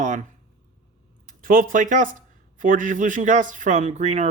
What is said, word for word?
on. twelve play cost, four Digivolution cost from Green